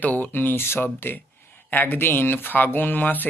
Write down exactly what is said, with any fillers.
তো নিঃশব্দে। একদিন ফাগুন মাসে